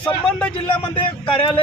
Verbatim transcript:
संबंध जिल्ह्यामध्ये कार्यालय